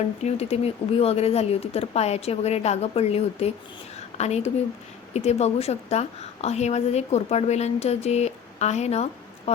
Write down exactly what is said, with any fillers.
Continue तिथे मी उभी वगैरे झाली होती, तर पायाचे वगैरे डाग पडले होते. आणि तुम्ही इथे बघू शकता हे माझं जे कोरपाट बेलांचं जे आहे ना